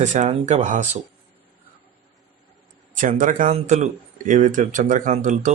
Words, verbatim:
శశాంక భాసు చంద్రకాంతులు ఏవైతే చంద్రకాంతులతో